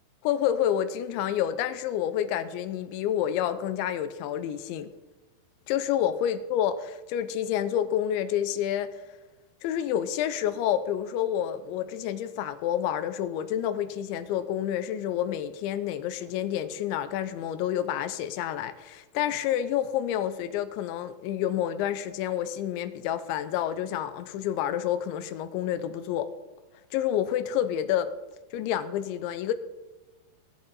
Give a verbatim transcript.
会会会，我经常有，但是我会感觉你比我要更加有条理性。就是我会做，就是提前做攻略这些，就是有些时候，比如说我我之前去法国玩儿的时候，我真的会提前做攻略，甚至我每天哪个时间点去哪儿干什么，我都有把它写下来。但是又后面我随着可能有某一段时间，我心里面比较烦躁，我就想出去玩儿的时候，可能什么攻略都不做，就是我会特别的，就两个极端，一个